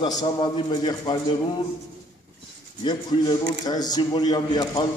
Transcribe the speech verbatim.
Սամանի մեր եղբայրներուն և քույրերուն թե այս զինվորի ամիապան